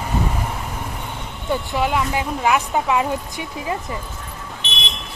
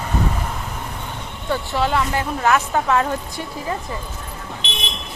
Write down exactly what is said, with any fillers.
তো চলো আমরা এখন রাস্তা পার হচ্ছি, ঠিক আছে?